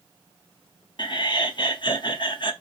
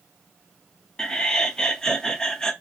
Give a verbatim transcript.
(no speech)